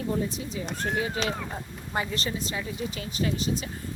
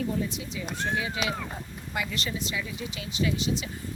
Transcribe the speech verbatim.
বলেছি যে অস্ট্রেলিয়ার যে মাইগ্রেশন স্ট্র্যাটেজি চেঞ্জটা এসেছে